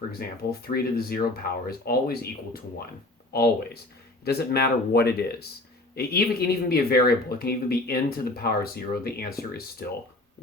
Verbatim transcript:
for example, three to the zero power is always equal to one. Always. It doesn't matter what it is. It even can even be a variable. It can even be n to the power zero. The answer is still